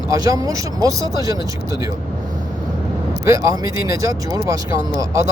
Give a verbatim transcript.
Ajan Mossad ajanı çıktı diyor. Ve Ahmedinecad Cumhurbaşkanlığı adam